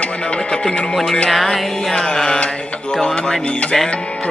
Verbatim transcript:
When I wake up in the morning, I, I go on my knees and pray.